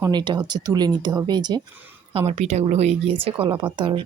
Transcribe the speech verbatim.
এখন এটা হচ্ছে তুলে নিতে হবে। এই যে আমার পিঠাগুলো হয়ে গিয়েছে, কলা পাতার